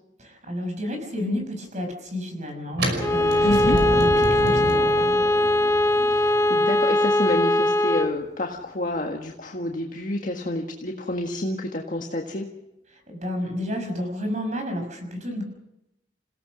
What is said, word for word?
Alors je dirais que c'est venu petit à petit finalement, heu, juste Mmh. faire un pic rapidement là. D'accord et ça s'est manifesté, heu, par quoi, heu, du coup au début? Quels sont les p les premiers signes que tu as constatés? Et ben, déjà je dors vraiment mal alors que je suis plutôt une